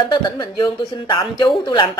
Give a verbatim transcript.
Đến tới tỉnh Bình Dương tôi xin tạm trú, tôi làm